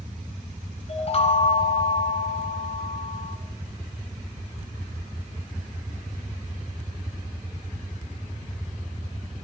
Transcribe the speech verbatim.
(no speech)